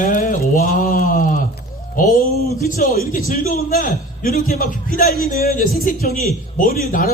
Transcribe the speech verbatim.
와, 어우, 그쵸. 이렇게 즐거운 날, 이렇게 막 휘날리는 색색종이 머리에 날아